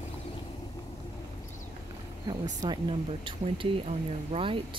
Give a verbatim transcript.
That was site number twenty on your right.